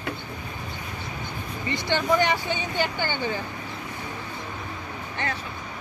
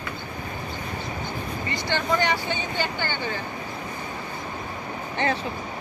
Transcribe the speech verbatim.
বিশটার পরে আসলে কিন্তু এক টাকা করে। এই আসো।